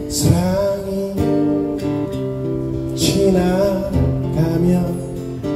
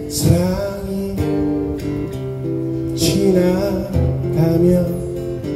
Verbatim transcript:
사랑이 지나가면